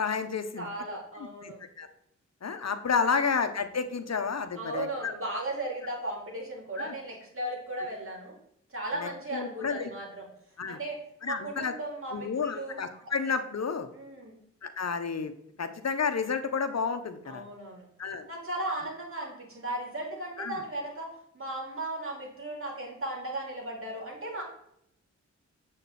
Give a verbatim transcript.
సహాయం చేసింది. చాలా. అవును. నిజంగా. ఆ! అప్పుడు అలాగా గట్టెక్కించావా? అది మరి అవునవును. ఎగ్జామ్ బాగా జరిగింది ఆ కాంపిటీషన్ కూడా. ఆ! నేను నెక్స్ట్ లెవెల్‌కి కూడా వెళ్ళాను. చాలా మంచి నెక్స్ట్ లెవెల్ కూడా అనుభూతి అది వెళ్ళి మాత్రం. ఆ! అంటే మరి మా అంత కుటుంబం, మా నువ్వు మిత్రులు. అంత కష్టపడినప్పుడు హ్మ్. అ అది ఖచ్చితంగా రిజల్ట్ కూడా బావుంటుంది కదా! అవునవును. ఆ! నాకు చాలా ఆనందంగా అనిపిచ్చింది. ఆ రిజల్ట్ కంటే ఆ! దాని వెనక మా అమ్మ, నా మిత్రులు నాకెంత అండగా నిలబడ్డారో. అంటే మా